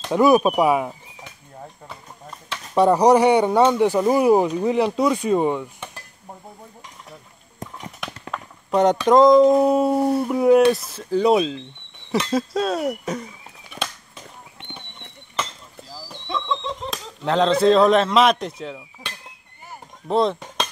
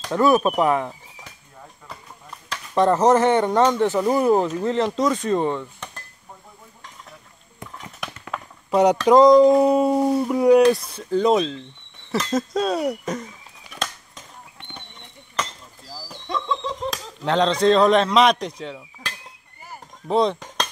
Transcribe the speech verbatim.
Saludos, papá. Para Jorge Hernández, saludos. Y William Turcios. Para Troubles LOL. Me la recibo, solo es mate, chero. ¿Vos?